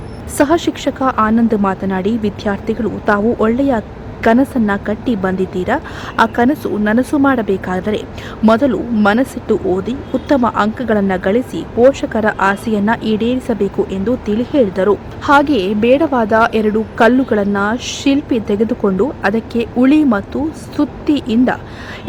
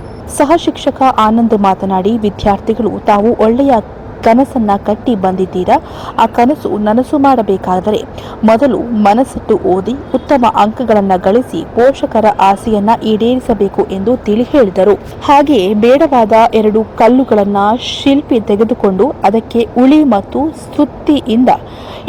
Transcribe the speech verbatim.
ಸಹ ಶಿಕ್ಷಕ ಆನಂದ್ ಮಾತನಾಡಿ, ವಿದ್ಯಾರ್ಥಿಗಳು ತಾವು ಒಳ್ಳೆಯ ಕನಸನ್ನ ಕಟ್ಟಿ ಬಂದಿದ್ದೀರಾ. ಆ ಕನಸು ನನಸು ಮಾಡಬೇಕಾದರೆ ಮೊದಲು ಮನಸ್ಸಿಟ್ಟು ಓದಿ ಉತ್ತಮ ಅಂಕಗಳನ್ನು ಗಳಿಸಿ ಪೋಷಕರ ಆಸೆಯನ್ನ ಈಡೇರಿಸಬೇಕು ಎಂದು ತಿಳಿ ಹೇಳಿದರು. ಹಾಗೆಯೇ ಬೇಡವಾದ ಎರಡು ಕಲ್ಲುಗಳನ್ನು ಶಿಲ್ಪಿ ತೆಗೆದುಕೊಂಡು ಅದಕ್ಕೆ ಉಳಿ ಮತ್ತು ಸುತ್ತಿಯಿಂದ